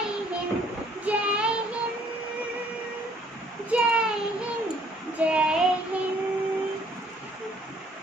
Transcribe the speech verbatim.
Jai Hind Jai Hind.